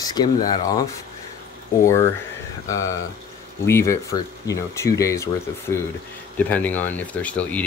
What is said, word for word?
skim that off or uh, leave it for, you know, two days worth of food, depending on if they're still eating.